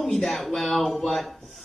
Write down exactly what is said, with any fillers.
me that well, but